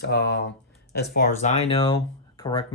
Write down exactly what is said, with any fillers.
Uh, as far as I know, correct me